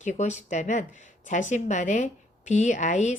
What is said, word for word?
시키고 싶다면 자신만의 비 아이